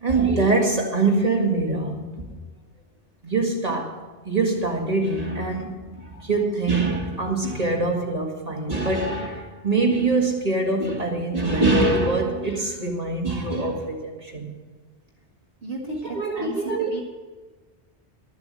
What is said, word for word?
And that's unfair, Mira. You start you started it and you think I'm scared of love, fine. But maybe you're scared of arrangement because it's remind you of rejection. You think it's easy?